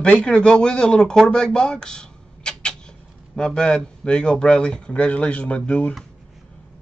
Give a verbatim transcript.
Baker to go with it, a little quarterback box. Not bad. There you go, Bradley. Congratulations, my dude.